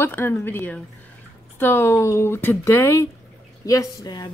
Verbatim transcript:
What's another video? So today, yesterday I